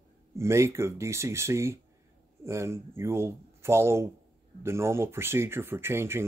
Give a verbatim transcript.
make of D C C, then you'll follow the normal procedure for changing